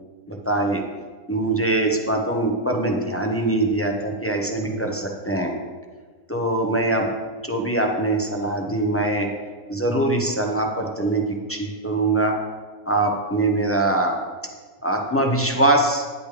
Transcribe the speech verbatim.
बताइए, मुझे इस बातों पर मैं ध्यान ही नहीं दिया था कि ऐसे भी कर सकते हैं। तो मैं अब जो भी आपने सलाह दी, मैं ज़रूर इस सलाह पर चलने की कोशिश करूँगा। आपने मेरा आत्मविश्वास